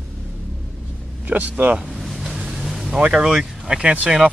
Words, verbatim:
Just uh, not like I really, I can't say enough